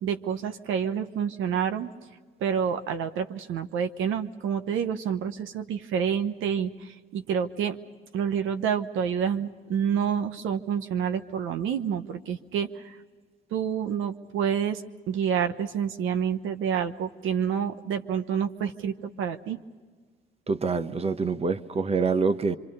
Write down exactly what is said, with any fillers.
de cosas que a ellos les funcionaron, pero a la otra persona puede que no. Como te digo, son procesos diferentes y, y creo que los libros de autoayuda no son funcionales por lo mismo, porque es que tú no puedes guiarte sencillamente de algo que no, de pronto no fue escrito para ti. Total, o sea, tú no puedes coger algo que